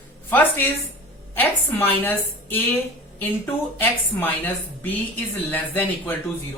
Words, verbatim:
First is x minus a into x minus b is less than equal to zero.